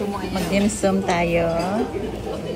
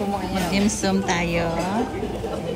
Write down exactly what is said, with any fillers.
Mag-dim sum tayo.